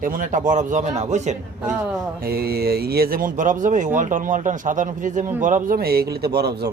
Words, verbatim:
তেমন একটা বরফ জমে না, বুঝছেন? ইয়ে যেমন বরফ জমে, ওয়ালটন ওয়ালটন সাধারণ ফ্রিজ যেমন বরফ জমে, এইগুলিতে বরফ জমে।